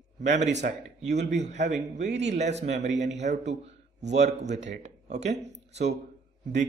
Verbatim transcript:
memory side, you will be having very less memory and you have to work with it. Okay, so the